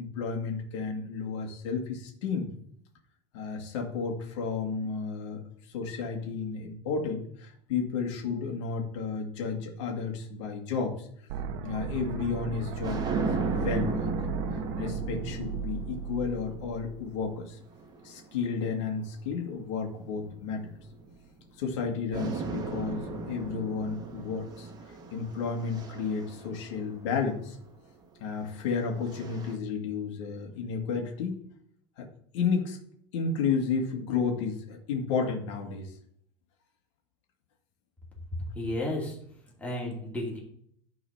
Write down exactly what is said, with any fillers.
Employment can lower self esteem. Uh, support from uh, society is important. People should not uh, judge others by jobs. Uh, every honest job has value, I think. Respect should be equal or all workers. Skilled and unskilled work both matters. Society runs because everyone works. Employment creates social balance. Uh, fair opportunities reduce uh, inequality. Uh, inex- Inclusive growth is important nowadays. Yes, and degree